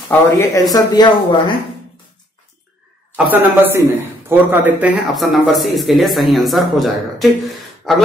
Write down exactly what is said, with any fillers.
और ये आंसर दिया हुआ है ऑप्शन नंबर सी में, फोर का देखते हैं, ऑप्शन नंबर सी इसके लिए सही आंसर हो जाएगा। ठीक,